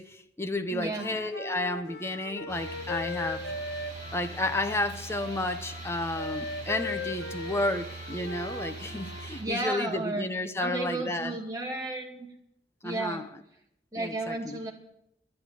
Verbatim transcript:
it would be like, Yeah. hey, I am beginning, like I have like I, I have so much um, energy to work, you know, like usually Yeah, the or beginners I'm are like able to that. learn. Yeah, Uh-huh. Yeah, like I want to exactly. learn